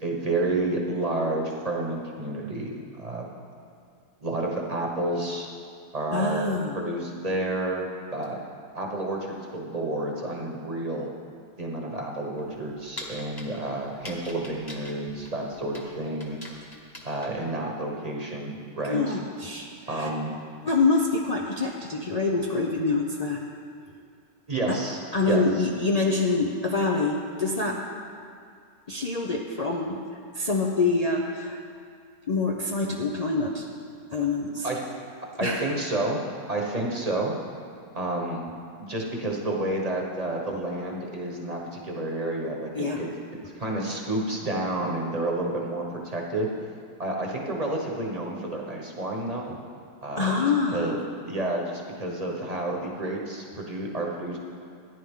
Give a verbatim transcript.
a very large farming community. Uh, a lot of apples are Oh. produced there. Uh, apple orchards galore. It's unreal the amount of apple orchards and uh, a handful of vineyards, that sort of thing, uh, in that location, right? Gosh. Um, That must be quite protected if you're able to grow vineyards there. Uh, yes, And then yes. you, you mentioned a valley. Does that shield it from some of the uh, more excitable climate elements? I I think so. I think so. Um, just because the way that uh, the land is in that particular area, like it, Yeah. it, it kind of scoops down and they're a little bit more protected. I, I think they're relatively known for their ice wine though. Uh, just because, Ah. yeah, just because of how the grapes produce are produced